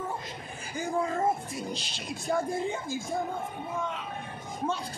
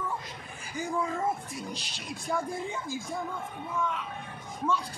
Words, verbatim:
Его родственнички, и вся деревня, и вся Москва. Москва.